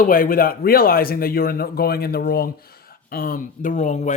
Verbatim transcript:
way without realizing that you're in the, going in the wrong, um, the wrong way.